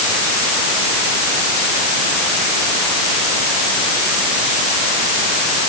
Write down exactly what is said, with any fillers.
(no speech)